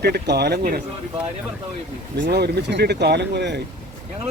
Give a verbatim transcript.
കാലം കുറെ നിങ്ങളെ ഒരുമിച്ചിട്ട് കാലം കുറെ ആയി.